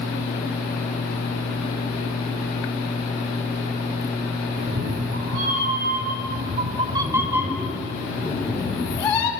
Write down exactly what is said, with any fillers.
(no speech)